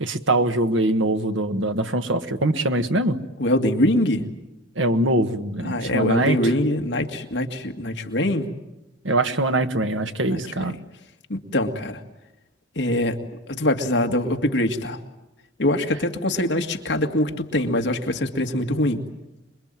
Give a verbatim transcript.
esse tal jogo aí novo do, da, da From Software. Como que chama isso mesmo? O Elden Ring? É o novo. Ah, é o Elden Night. Ring, Night, Night, Night Rain? Eu acho que é uma Night Rain, eu acho que é Night isso, cara. Rain. Então, cara, é, tu vai precisar do upgrade, tá? Eu acho que até tu consegue dar uma esticada com o que tu tem, mas eu acho que vai ser uma experiência muito ruim.